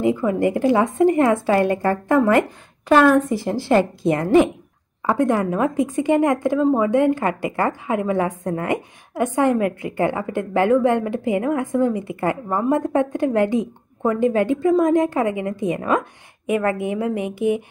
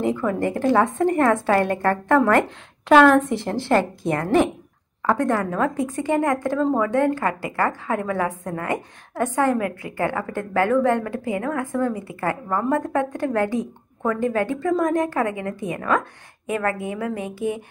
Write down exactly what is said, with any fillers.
කොන්න එකට ලස්සන hair style එකක් තමයි transition shag කියන්නේ. අපි දන්නවා pixie කියන්නේ ඇත්තටම modern cut එකක්. හරිම ලස්සනයි. asymmetrical. අපිට බැලු බැලමට පේනවා අසමමිතිකයි. වම් අත පැත්තට වැඩි කොණ්ඩේ වැඩි ප්‍රමාණයක් අරගෙන තියෙනවා. ඒ වගේම මේකේ